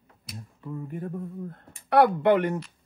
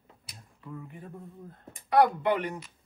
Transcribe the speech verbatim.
Unforgettable. A bowling